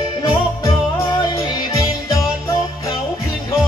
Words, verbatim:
นก